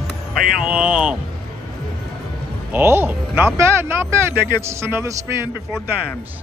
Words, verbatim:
Bam! Oh, not bad, not bad. That gets us another spin before dimes.